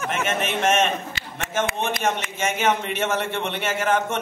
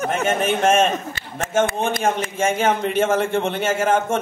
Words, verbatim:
मैं क्या नहीं मैं मैं क्या वो नहीं हम लेके आएंगे, हम मीडिया वाले को बोलेंगे अगर आपको